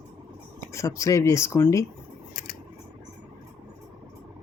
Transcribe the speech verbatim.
Subscribe చేసుకోండి.